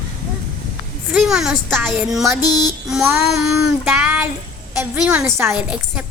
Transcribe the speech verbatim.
Everyone was tired. Muddy, mom, dad, everyone was tired except